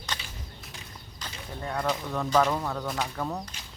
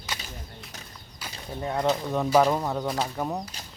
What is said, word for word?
তাহলে আরো যখন বাড়বো আরো যখন আগামো